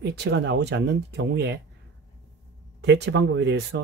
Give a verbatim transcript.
액체가 나오지 않는 경우에 대체 방법에 대해서